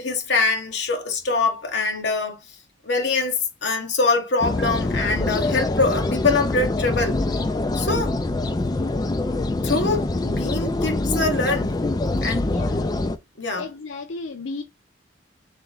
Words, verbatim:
his friend sh- stop and uh, valiance and solve problem and uh, help pro- people of the trouble. So through being kids uh, learn and yeah. Exactly. Be